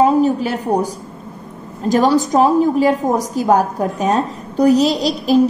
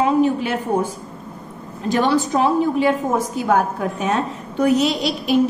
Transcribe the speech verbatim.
strong nuclear force, जब हम strong nuclear force की बात करते हैं तो ये एक